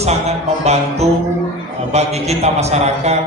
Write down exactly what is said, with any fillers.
sangat membantu bagi kita masyarakat